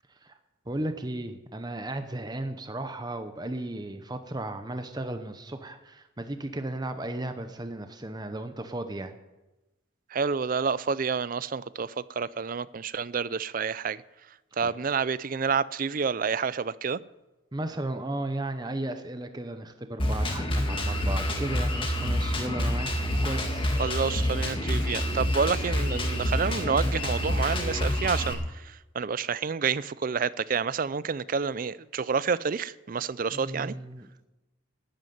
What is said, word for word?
بقول لك ايه، انا قاعد زهقان بصراحه وبقالي فتره عمال اشتغل من الصبح. ما تيجي كده نلعب اي لعبه نسلي نفسنا لو انت فاضي يعني؟ حلو ده. لا، فاضي اوي. انا اصلا كنت بفكر اكلمك من شويه ندردش في اي حاجه. طب نلعب ايه؟ تيجي نلعب تريفيا ولا اي حاجه شبه كده؟ مثلا اه يعني اي اسئله كده نختبر بعض نفهم معلومات بعض كده يعني. قشطه ماشي، يلا انا معاك كويس. خلاص خلينا تريفيا. طب بقول لك ايه، ن- خلينا نوجه موضوع معين نسال فيه عشان ما نبقاش رايحين جايين في كل حته كده. يعني مثلا ممكن نتكلم ايه، جغرافيا وتاريخ مثلا، دراسات يعني. مم،